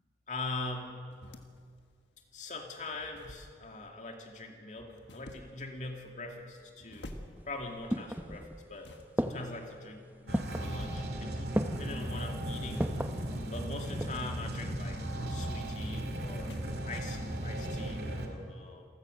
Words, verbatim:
Um, Sometimes uh, I like to drink milk. I like to drink milk for breakfast too. Probably more times for breakfast, but sometimes I like to drink milk for lunch, depending on what I'm eating. But most of the time, I drink like sweet tea or ice iced tea or um,